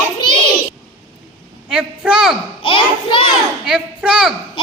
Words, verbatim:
F fish. F frog. F frog. F frog.